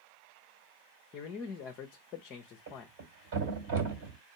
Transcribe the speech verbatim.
He renewed his efforts, but changed his plan.